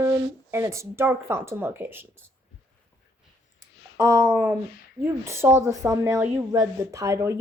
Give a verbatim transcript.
and it's dark fountain locations. Um, you saw the thumbnail, you read the title.